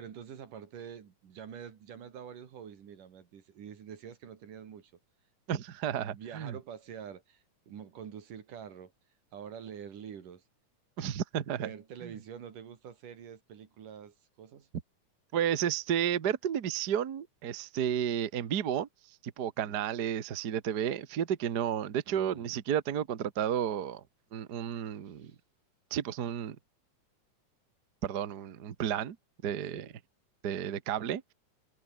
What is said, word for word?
entonces, aparte, ya me, ya me has dado varios hobbies, mira, me dice- y decías que no tenías mucho. Viajar o pasear, mo- conducir carro, ahora leer libros, ver televisión, ¿no te gusta series, películas, cosas? Pues este, ver televisión, este, en vivo, tipo canales así de T V, fíjate que no. De hecho, ni Mm, siquiera tengo contratado un, un- sí, pues un, perdón, un, un plan sí, de, de, de cable.